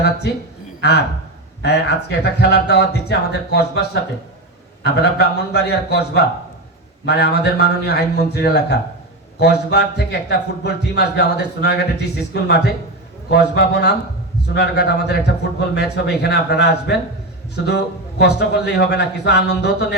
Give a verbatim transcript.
আর আজকে একটা খেলার দাওয়াত দিচ্ছে আমাদের কসবার সাথে। আপনারা ব্রাহ্মণবাড়িয়ার কসবা মানে আমাদের মাননীয় আইনমন্ত্রীর এলাকা, কসবার থেকে একটা ফুটবল টিম আসবে আমাদের সোনারঘাটে টিস স্কুল মাঠে। কসবা বনাম সোনারঘাট আমাদের একটা ফুটবল ম্যাচ হবে, এখানে আপনারা আসবেন। শুধু কষ্ট করলেই হবে না, কিছু আনন্দ তো